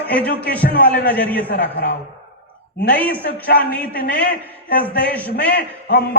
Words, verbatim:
Education वाले नजरिए से रख रहा हूं। नई शिक्षा नीति ने इस देश में हम